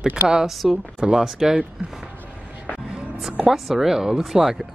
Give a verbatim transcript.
The castle, the last gate. It's quite surreal. It looks like